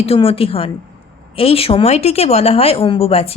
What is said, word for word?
ঋতুমতী হন। এই সময়টিকে বলা হয় অম্বুবাচী।